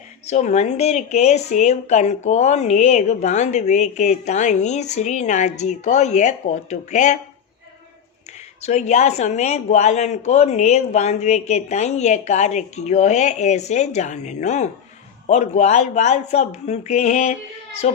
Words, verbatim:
सो मंदिर के सेवकन को नेग बांधवे के ताई श्रीनाथ जी को यह कौतुक है। सो या समय ग्वालन को नेग बांधवे के ताई यह कार्य कियो है ऐसे जाननो। और ग्वाल बाल सब भूखे हैं। सो